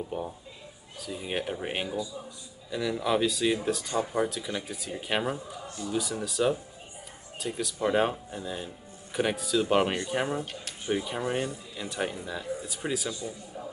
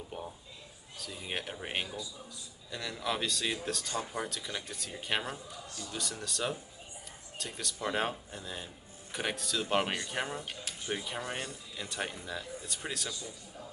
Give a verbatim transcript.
ball so you can get every angle. And then obviously this top part to connect it to your camera, you loosen this up, take this part out, and then connect it to the bottom of your camera, put your camera in, and tighten that. It's pretty simple.